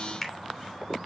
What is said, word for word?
(no speech)